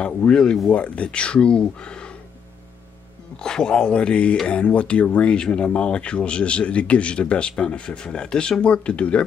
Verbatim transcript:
really what the true quality and what the arrangement of molecules is that gives you the best benefit for that. There's some work to do there.